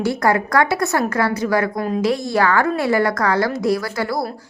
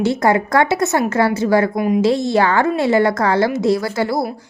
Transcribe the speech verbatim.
నుండి కర్కాటక సంక్రాంతి వరకు ఉండే ఈ ఆరు నెలల కాలం దేవతలు